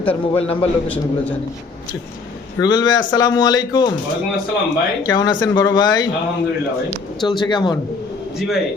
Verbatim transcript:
তার mobile number লোকেশনগুলো জানি। রুবেল ভাই আসসালামু আলাইকুম। ওয়ালাইকুম আসসালাম ভাই, কেমন আছেন বড় ভাই? আলহামদুলিল্লাহ ভাই। চলছে কেমন? জি ভাই